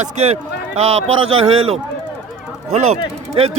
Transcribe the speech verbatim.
আজকে পরাজয় হয়ে এলো হলো এই